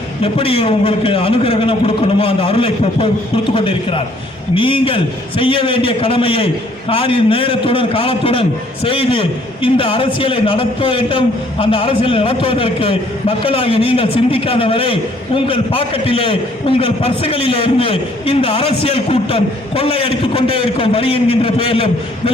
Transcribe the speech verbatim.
எப்படி உங்களுக்கு அனுகிரகம் கொடுக்கணுமோ அந்த அருளை கொடுத்து கொண்டிருக்கிறார். நீங்கள் செய்ய வேண்டிய கடமையை காரிய நேரத்துடன் காலத்துடன் செய்து இந்த அரசியலை நடத்த வேண்டும். அந்த அரசியலை நடத்துவதற்கு மக்களாகி நீங்கள் சிந்திக்காத வரை உங்கள் பாக்கெட்டிலே உங்கள் பர்சுகளிலே இருந்து இந்த அரசியல் கூட்டம் கொள்ளையடித்துக் கொண்டே இருக்கும். வரி என்கின்ற பெயரிலும்